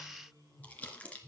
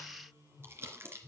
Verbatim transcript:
(no speech)